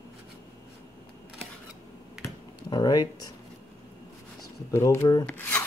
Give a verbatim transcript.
All right, let's flip it over.